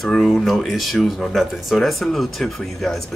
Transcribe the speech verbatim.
through, no issues, no nothing. So that's a little tip for you guys. But